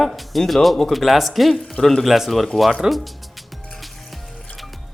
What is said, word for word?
ఇందులో ఒక గ్లాస్కి రెండు గ్లాసుల వరకు వాటర్,